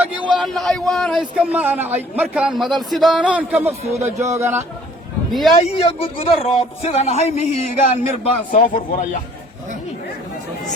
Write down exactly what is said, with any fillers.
وانا وانا اسكمانعي مركان مدل سيدانون كمقصوده جوغنا بيايي قد قد الروب سيدان هاي مهيغان مربان سوفر فريا